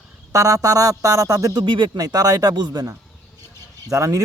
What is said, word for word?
তারা তারা তারা তাদের তো বিবেক নাই, তারা এটা বুঝবে না। যারা